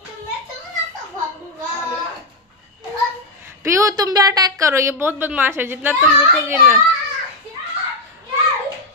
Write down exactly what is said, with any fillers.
पीहू तुम भी अटैक करो, ये बहुत बदमाश है, जितना तुम रुकोगे ना।